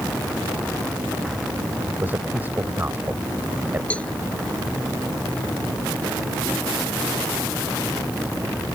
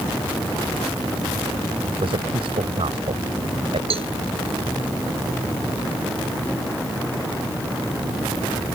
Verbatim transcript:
was a peaceful novel. Thank you.